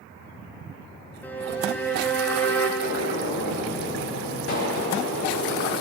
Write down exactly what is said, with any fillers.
(no speech)